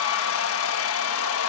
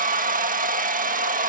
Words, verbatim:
(no speech)